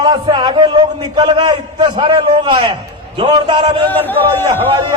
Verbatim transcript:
से आगे लोग निकल गए, इतने सारे लोग आए, जोरदार अभिनंदन करो ये हवाई